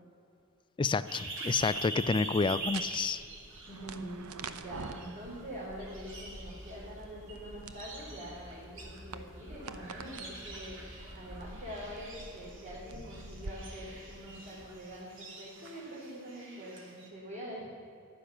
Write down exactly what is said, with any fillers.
Exacto, exacto, hay que tener cuidado con eso. Mm, ya, entonces ahora que dices que nos queda ganas de hacerlo más tarde, ya hay que invertir en tamaño, porque además que ahora que si alguien consiguió hacer unos tacos veganos perfectos, yo creo que esta vez puede. Entonces voy a